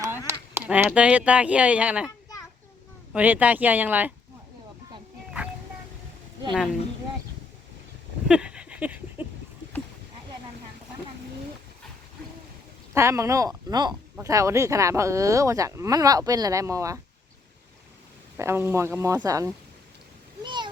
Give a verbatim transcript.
แม่ตัวเห็ดตาเขียวยังนะโอ้เห็ดตาเขียวยังไรนั่นถามบักโน่โน่บักสาวดื้อขนาดบ่เออว่าจัดมันว่าเป็นอะไรมอวะไปเอาหมอนกับมอสาวนี่